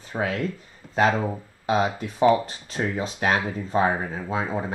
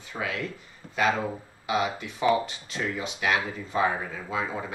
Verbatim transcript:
three, that'll uh, default to your standard environment and won't automatically